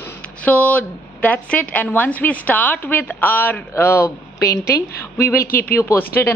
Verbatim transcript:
So that's it, and once we start with our uh, painting, we will keep you posted.